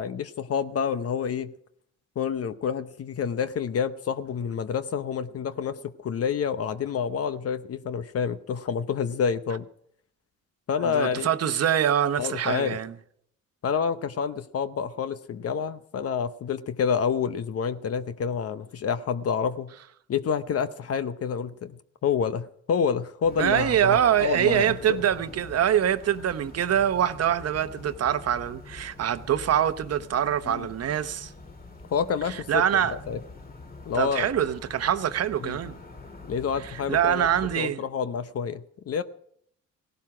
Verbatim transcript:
ما عنديش صحاب بقى، واللي هو ايه، كل كل واحد فيكي كان داخل جاب صاحبه من المدرسة، هما الاتنين دخلوا نفس الكلية وقاعدين مع بعض ومش عارف ايه. فأنا مش فاهم انتوا عملتوها ازاي طب. فأنا انتوا يعني اتفقتوا ازاي؟ اه اه نفس مش الحاجة عارف. يعني. فأنا بقى مكانش عندي صحاب بقى خالص في الجامعة، فأنا فضلت كده أول أسبوعين تلاتة كده ما مفيش أي حد أعرفه. لقيت واحد كده قاعد في حاله كده، قلت هو ده هو ده هو ده اللي ما هي اه هقعد هي هي معاه. بتبدأ من كده، ايوه هي بتبدأ من كده، واحدة واحدة بقى تبدأ تتعرف على ال- على الدفعة، وتبدأ تتعرف على الناس. فهو كان معايا في لا السكشن بقى انا، ساعتها، اللي طب هو حلو ده، انت كان حظك حلو كمان. لقيته قاعد في حاله لا كده، انا قلت قلت عندي، اروح اقعد معاه شويه. لقيت